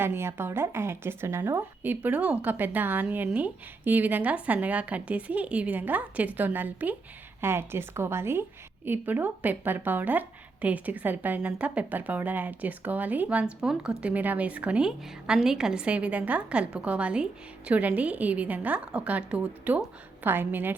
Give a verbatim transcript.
ధనియా powder add చేస్తున్నాను. ఇప్పుడు ఒక పెద్ద ఆనియన్ని ఈ విధంగా సన్నగా కట్ చేసి ఈ విధంగా చేతితో నలిపి యాడ్ చేసుకోవాలి. ఇప్పుడు పెప్పర్ పౌడర్, టేస్ట్కి సరిపడినంత పెప్పర్ పౌడర్ యాడ్ చేసుకోవాలి. వన్ స్పూన్ కొత్తిమీర వేసుకొని అన్నీ కలిసే విధంగా కలుపుకోవాలి. చూడండి, ఈ విధంగా ఒక టూ టు ఫైవ్ మినిట్స్